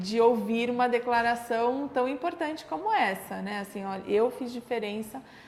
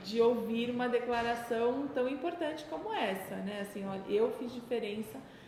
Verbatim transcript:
de ouvir uma declaração tão importante como essa, né? Assim, olha, eu fiz diferença